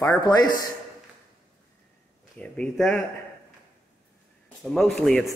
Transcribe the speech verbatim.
Fireplace. Can't beat that. But mostly it's